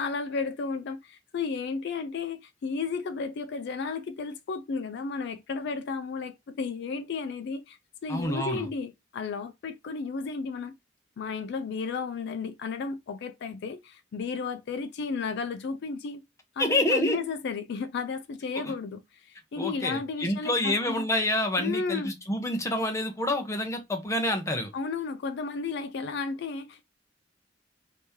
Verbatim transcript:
తాళాలు పెడుతూ ఉంటాం. సో, ఏంటి అంటే ఈజీగా ప్రతి ఒక్క జనాలకి తెలిసిపోతుంది గదా! మనం ఎక్కడ పెడతాము, లేకపోతే ఏంటి అనేది. అసలు అవును. యూజ్ అవును. ఏంటి? ఆ లాక్ పెట్టుకొని యూజ్ ఏంటి మనం? మా ఇంట్లో బీరువా ఉందండి అనడం ఒక ఎత్తయితే, బీరువా తెరిచి, నగలు చూపించి అదైతే అన్నెసెసరీ. అది అసలు చేయకూడదు. ఇంక ఓకే. ఇలాంటి విషయాలే ఇంట్లో కాకుండా ఏమేమున్నాయా అవన్నీ హ్మ్. కలిపి చూపించడం అనేది కూడా ఒక విధంగా తప్పుగానే అంటారు. అవునవును. కొంతమంది లైక్ ఎలా అంటే